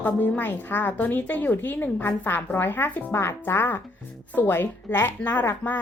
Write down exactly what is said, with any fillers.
กว่ามือใหม่ค่ะตัวนี้จะอยู่ที่ หนึ่งพันสามร้อยห้าสิบ บาทจ้าสวยและน่ารักมาก